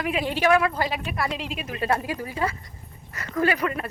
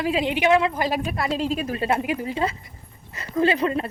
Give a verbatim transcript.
আমি জানি এদিকে আমার ভয় লাগছে, কানের এইদিকে দুলটা, ডান দিকে দুলটা খুলে পড়ে না।